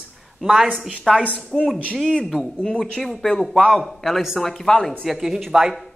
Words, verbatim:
mas está escondido o motivo pelo qual elas são equivalentes. E aqui a gente vai